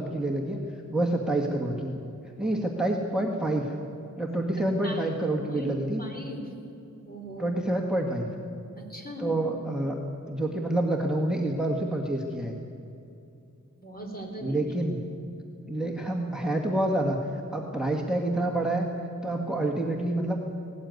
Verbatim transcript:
की ले लगी वो है सत्ताईस करोड़ की, नहीं सत्ताईस पॉइंट फाइव मतलब twenty seven point five crore की बिड लगी थी, ट्वेंटी सेवन पॉइंट फाइव। अच्छा। तो जो कि मतलब लखनऊ ने इस बार उसे परचेज किया है। बहुत ज़्यादा। लेकिन ले हम है तो बहुत ज़्यादा, अब प्राइस टैग इतना बड़ा है तो आपको अल्टीमेटली मतलब